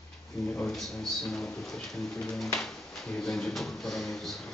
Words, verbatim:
W imię Ojca i Syna i Ducha Świętego, niech będzie pochwalony Jezus Chrystus.